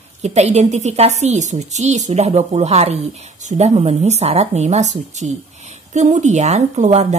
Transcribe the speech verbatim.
Kita identifikasi suci sudah dua puluh hari, sudah memenuhi syarat minimal suci. Kemudian keluar dari